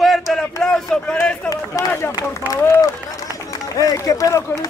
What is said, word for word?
Fuerte el aplauso para esta batalla, por favor. Eh, ¿Qué pedo con